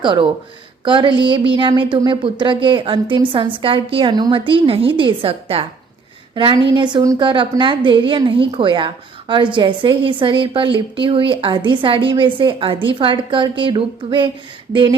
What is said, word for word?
करो। कर लिए बिना मैं तुम्हें पुत्र के अंतिम संस्कार की अनुमति नहीं दे सकता। रानी ने सुनकर अपना धैर्य नहीं खोया और जैसे ही शरीर पर लिपटी हुई आधी साड़ी में से आधी फाड़ कर के रूप में देने